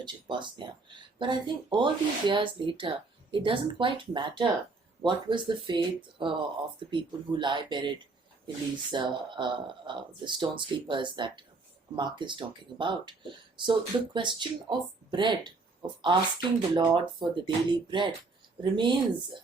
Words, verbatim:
in Bosnia. But I think all these years later, it doesn't quite matter what was the faith uh, of the people who lie buried in these uh, uh, uh, the stone sleepers that Mark is talking about. So the question of bread, of asking the Lord for the daily bread, remains